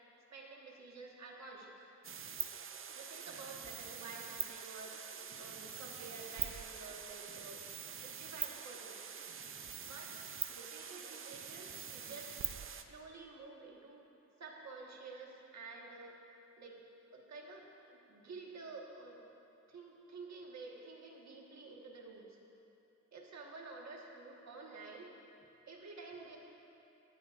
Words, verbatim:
spending decisions are conscious. You think about whether you buy something or um, compare pricing or like uh, justify the purchase. But repeated behaviors it just slowly move into subconscious and uh, like a kind of guilt uh, uh, think, thinking way thinking deeply into the roots. If someone orders food online, every time they